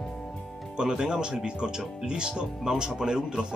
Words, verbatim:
Cuando tengamos el bizcocho listo, vamos a poner un trozo